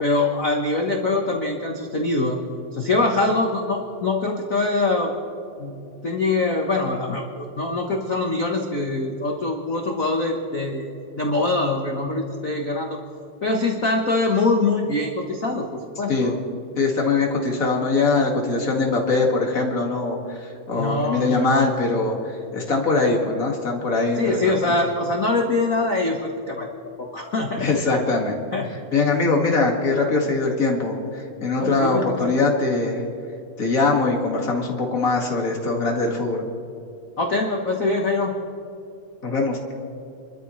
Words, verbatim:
Pero al nivel de juego también que han sostenido, ¿eh? O sea, sí ha bajado, no, no, no creo que todavía tenga, bueno, no, no creo que sean los millones que otro, otro jugador de, de, de moda o renombre esté ganando, pero sí están todavía muy, muy bien cotizados, por supuesto. Sí, sí, está muy bien cotizado, no llega a la cotización de Mbappé, por ejemplo, no, o Lamine Yamal, pero están por ahí, pues, ¿no? Están por ahí. Sí, sí, o sea, o sea, no le piden nada a ellos, prácticamente. Exactamente. Bien, amigo, mira, qué rápido ha seguido el tiempo. En otra oportunidad te, te llamo y conversamos un poco más sobre estos grandes del fútbol. Ok, me parece bien, Jairo. Nos vemos.